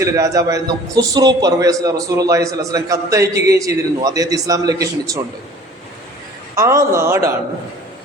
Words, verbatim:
രാജാവായിരുന്നു ഖുസ്രു പർവേസ് റസൂലുള്ളാഹി സ്വല്ലല്ലാഹു അലൈഹി വസല്ലം കത്തയക്കുകയും ചെയ്തിരുന്നു അദ്ദേഹത്തെ ഇസ്ലാമിലേക്ക് ക്ഷണിച്ചുകൊണ്ട്. ആ നാടാണ്